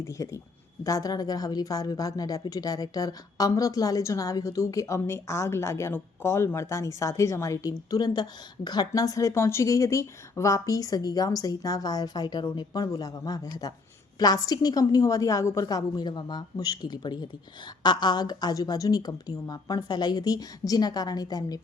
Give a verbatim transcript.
લીધી હતી। દાદરા નગર હવેલી ફાયર વિભાગના ડેપ્યુટી ડાયરેક્ટર અમૃતલાલે જણાવ્યું હતું કે અમને આગ લાગ્યાનો કોલ મળતાની સાથે જ અમારી ટીમ તુરંત ઘટના સ્થળે પહોંચી ગઈ હતી। વાપી, સગીગામ સહિતના ફાયર ફાઇટરોને પણ બોલાવવામાં આવ્યા હતા। પ્લાસ્ટિકની કંપની હોવાથી આગ ઉપર કાબૂ મેળવવામાં મુશ્કેલી પડી હતી। આ આગ આજુબાજુની કંપનીઓમાં પણ ફેલાઈ હતી, જેના કારણે તેમને